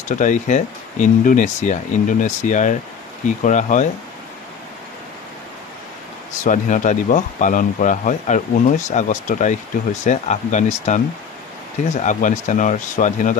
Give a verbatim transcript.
তাৰিখে ইণ্ডোনেছিয়া ইণ্ডোনেছিয়াৰ কি কৰা হয় স্বাধীনতা দিৱস পালন কৰা হয় আৰু ঊনৈছ আগষ্ট তাৰিখটো হৈছে আফগানিস্তান ঠিক আছে আফগানিস্তানৰ স্বাধীনতা